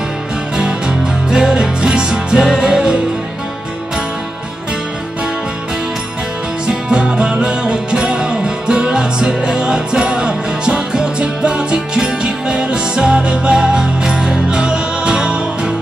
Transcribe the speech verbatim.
d'électricité. Si par malheur au cœur de l'accélérateur j'en compte une particule qui met le ça débat.